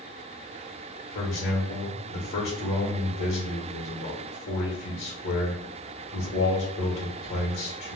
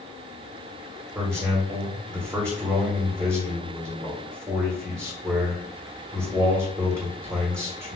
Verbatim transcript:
For example, the first dwelling we visited was about forty feet square, with walls built of planks two